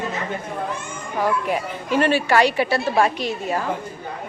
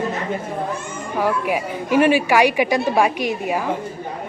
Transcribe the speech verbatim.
Okay, ಇನ್ನು ಕಾಯಿ ಕಟ್ಟಂತೂ ಬಾಕಿ ಇದೆಯಾ?